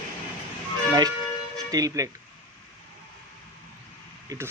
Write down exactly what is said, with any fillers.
next steel plate ఇటు